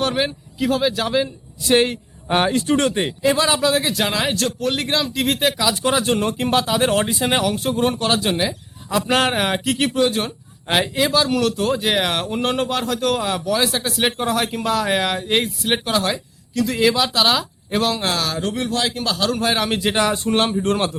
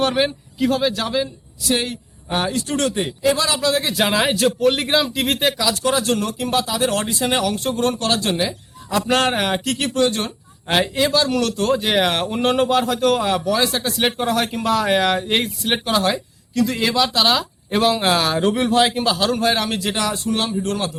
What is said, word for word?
পারবেন কিভাবে যাবেন সেই স্টুডিওতে। এবার আপনাদেরকে জানায় যে পল্লীগ্রাম টিভিতে কাজ করার জন্য কিংবা তাদের অডিশনে অংশগ্রহণ করার জন্য আপনার কি কি প্রয়োজন। এবার মূলত যে অন্যান্য বার হয়তো বয়স একটা সিলেক্ট করা হয় কিংবা এই সিলেক্ট করা হয়, কিন্তু এবার তারা এবং রবিউল ভাই কিংবা হারুন ভাইয়ের আমি যেটা শুনলাম ভিডিওর মাধ্যমে